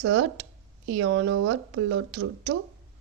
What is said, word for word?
insert yarn over, pull out through two,